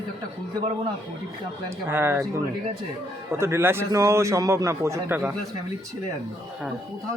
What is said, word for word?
একটা খুলতে পারবো না প্ল্যানকে হ্যাঁ একদম ঠিক আছে কত ডিলারশিপ নেওয়া সম্ভব না প্রচুর টাকা ফ্যামিলির ছেলে আমি কোথাও